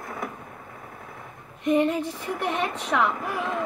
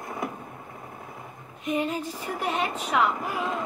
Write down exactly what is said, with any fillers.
And I just took a headshot.